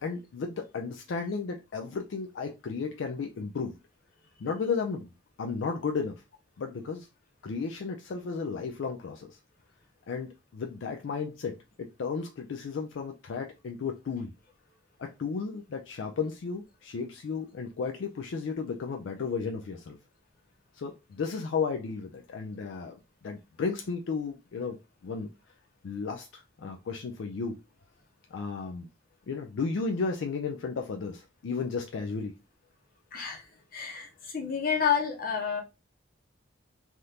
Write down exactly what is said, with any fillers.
and with the understanding that everything I create can be improved, not because i'm i'm not good enough, but because creation itself is a lifelong process. And with that mindset, it turns criticism from a threat into a tool, a tool that sharpens you, shapes you, and quietly pushes you to become a better version of yourself. So this is how I deal with it, and uh, that brings me to, you know one last uh, question for you. um, you know do you enjoy singing in front of others, even just casually? Singing and all, uh,